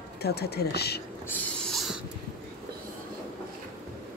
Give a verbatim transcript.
Tell Ted Tish.